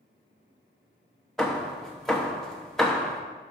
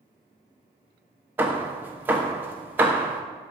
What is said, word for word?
(no speech)